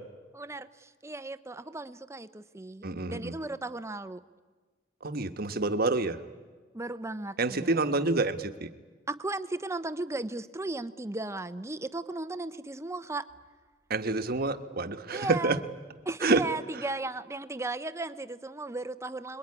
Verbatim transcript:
Bener, iya itu, aku paling suka itu sih, Mhm dan itu baru mhm. tahun lalu. Oh gitu, masih baru-baru ya? Baru banget, NCT gitu. nonton juga, NCT? Aku NCT nonton juga, justru yang tiga lagi, itu aku nonton NCT semua, Kak. NCT semua? Waduh. Iya, iya tiga yang yang tiga lagi aku NCT semua, baru tahun lalu.